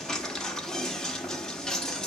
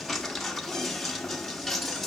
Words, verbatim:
(no speech)